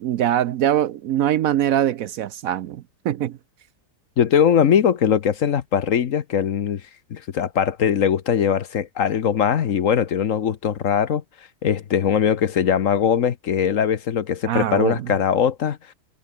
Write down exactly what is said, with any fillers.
ya, ya no hay manera de que sea sano. Yo tengo un amigo que lo que hace en las parrillas, que a él, aparte le gusta llevarse algo más y bueno, tiene unos gustos raros. Este es un amigo que se llama Gómez, que él a veces lo que hace es Ah, prepara unas bueno. caraotas